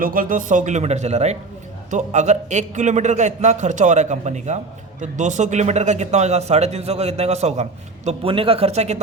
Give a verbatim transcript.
Local तो सौ kilometre चला, राइट। तो अगर एक किलोमीटर का इतना खर्चा हो रहा है कंपनी का, तो दो सौ किलोमीटर का कितना होगा, साढ़े तीन सौ का कितना होगा, सौ का। तो पुणे का खर्चा कितना